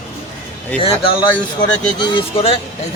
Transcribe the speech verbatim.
এই গালরা ইউজ করে কে কি ইউজ করে